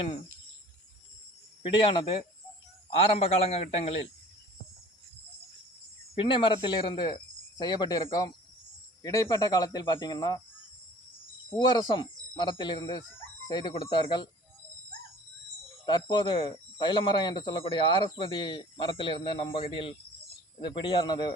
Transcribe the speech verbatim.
பிடியானது ஆரம்ப காலகட்டங்களில் பின்னை மரத்திலிருந்து செய்யப்பட்டிருக்கும். இடைப்பட்ட காலத்தில் பார்த்திங்கன்னா பூவரசம் மரத்திலிருந்து செய்து கொடுத்தார்கள். தற்போது தைல மரம் என்று சொல்லக்கூடிய ஆரஸ்பதி மரத்திலிருந்து நம் பகுதியில் இது பிடியானது